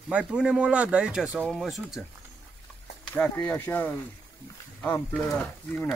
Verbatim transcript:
Mai punem o ladă aici sau o măsuță. Dacă e așa amplă acțiunea.